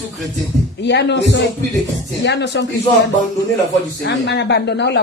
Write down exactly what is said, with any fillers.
chrétienté. Ils ne sont plus des chrétiens. Ils ont abandonné la voie du Seigneur.